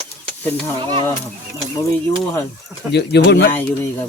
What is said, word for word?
เป็นเขาเออบ่มีอยู่ฮะอยู่อยู่พุ่นมั้ยอยู่นี่ครับ